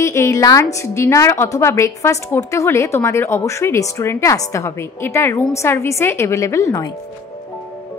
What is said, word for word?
এই lunch dinner অথবা breakfast করতে হলে তোমাদের অবশ্যই রেস্টুরেন্টে আসতে হবে, এটা রুম সার্ভিসে অ্যাভেলেবেল নয়।